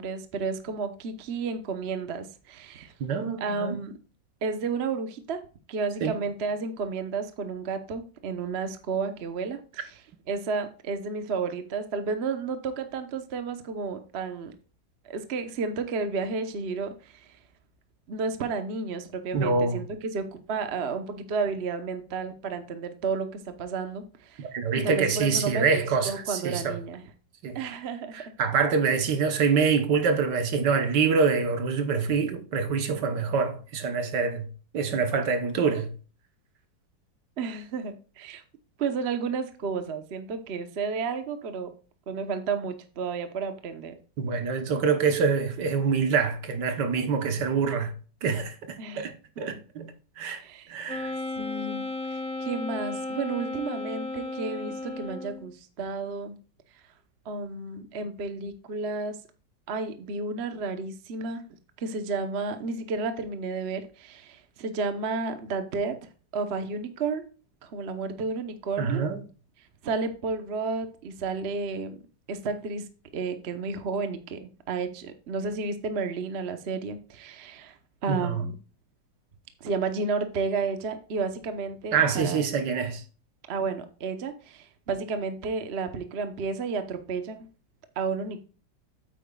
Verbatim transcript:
es- pero es como Kiki encomiendas. No, ajá. Am, es de una brujita que Sí. básicamente hace encomiendas con un gato en una escoba que vuela. Esa es de mis favoritas. Tal vez no, no toca tantos temas como tan... Es que siento que el viaje de Chihiro no es para niños propiamente. No. Siento que se ocupa ah, un poquito de habilidad mental para entender todo lo que está pasando. Pero Y tal viste que vez por sí, eso no sí me ves gustó cosas. cuando Sí, era so- niña. sí. Aparte me decís, no soy media inculta, pero me decís, no, el libro de Orgullo y Prefi- Prejuicio fue mejor. Eso no es ser, eso no es falta de cultura. Pues en algunas cosas, siento que sé de algo, pero pues me falta mucho todavía por aprender. Bueno, yo creo que eso es, es humildad, que no es lo mismo que ser burra. Sí. ¿Qué más? Bueno, últimamente que he visto que me haya gustado um, en películas, ay, vi una rarísima que se llama, ni siquiera la terminé de ver, se llama The Death of a Unicorn, como la muerte de un unicornio. Ajá. Sale Paul Rudd y sale esta actriz eh, que es muy joven y que ha hecho, no sé si viste Merlina, la serie. No. am, Se llama Gina Ortega ella y básicamente Ah, sí, sí, para, sé quién es. ah bueno, ella, básicamente la película empieza y atropellan a un unicornio